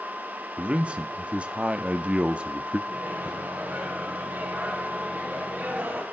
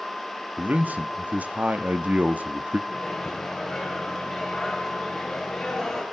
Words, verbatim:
Convincing of his high ideals of the people.